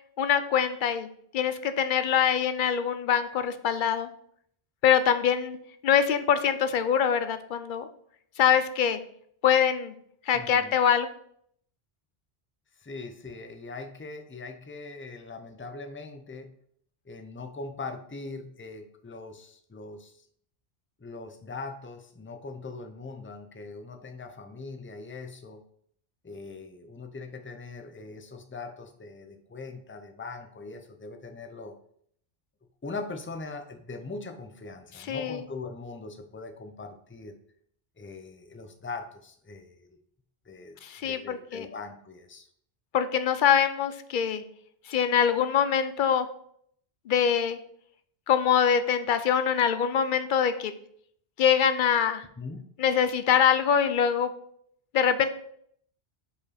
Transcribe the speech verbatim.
una cuenta y tienes que tenerlo ahí en algún banco respaldado. Pero también no es cien por ciento seguro, ¿verdad? Cuando sabes que pueden hackearte Ujú. o algo. Sí, sí, y hay que y hay que, lamentablemente, eh, no compartir, eh, los los los datos, no con todo el mundo, aunque uno tenga familia y eso, eh, uno tiene que tener, eh, esos datos de de cuenta, de banco y eso, debe tenerlo una persona de mucha confianza, no con Sí, todo el mundo se puede compartir, eh, los datos, eh, de de sí, de del porque banco y eso. porque no sabemos que si en algún momento de como de tentación o en algún momento de que llegan a Ujú. necesitar algo y luego de repente